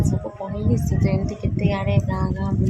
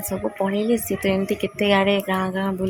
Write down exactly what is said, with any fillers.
Soko polili situ en ticket te are gaga